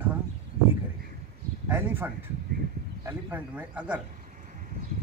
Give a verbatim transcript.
हम ये करेंगे। एलिफेंट एलिफेंट में अगर